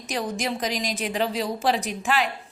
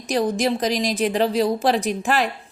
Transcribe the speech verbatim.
નિત્ય ઉદ્યમ કરીને જે દ્રવ્ય ઉપાર્જિત થાય